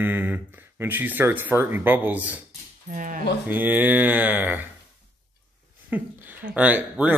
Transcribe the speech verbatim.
Mm, when she starts farting bubbles. Yeah. Yeah. All right, we're gonna